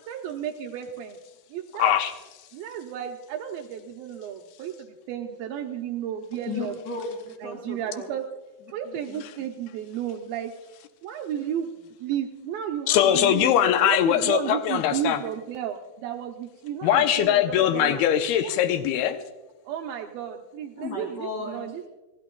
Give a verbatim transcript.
trying to make a reference. You Ah, that's why I don't know if there's even love for you to be saying this. I don't really know where love bro, in Nigeria because for you to even say this alone, like why will you leave now? You have So, so a you and I were. So help me understand. from girl that was with you. Why should I build my girl? Is she a teddy bear? Oh my God! Please, Oh my God. This is not this.